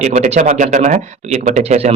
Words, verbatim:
एक बटे छह भाग ज्ञात करना है, तो एक बटे छह से हम